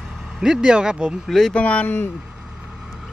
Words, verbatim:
นิดเดียวครับผมเหลือประมาณ